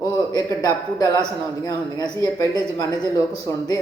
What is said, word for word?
ਉਹ ਇੱਕ ਡਾਪੂ ਡਾਲਾ ਸੁਣਾਉਂਦੀਆਂ ਹੁੰਦੀਆਂ ਸੀ। ਇਹ ਪਹਿਲੇ ਜ਼ਮਾਨੇ 'ਚ ਲੋਕ ਸੁਣਦੇ